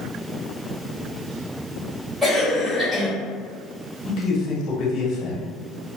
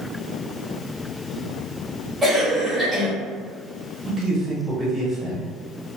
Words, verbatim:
What do you think will be the effect?